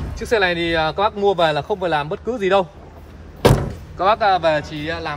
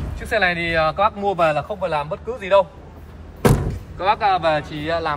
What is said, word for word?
Chiếc xe này thì các bác mua về là không phải làm bất cứ gì đâu. Các bác về chỉ làm